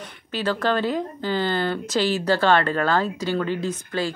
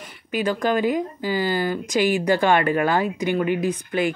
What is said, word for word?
അപ്പോൾ ഇതൊക്കെ അവർ ചെയ്ത കാർഡുകളാണ് ഇത്തിരിയും കൂടി ഡിസ്പ്ലേ